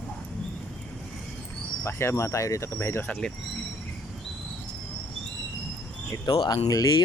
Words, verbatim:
Pasyal muna tayo dito kay Idol saglit. Ito ang Leo